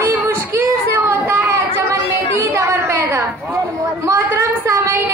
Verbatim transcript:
मुश्किल से होता है चमन में दीदार पैदा। मोहतरम सामईन